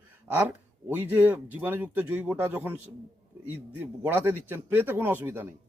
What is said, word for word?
আর ওই যে জীবাণুযুক্ত জৈবটা যখন গোড়াতে দিচ্ছেন, স্প্রেতে কোনো অসুবিধা নেই।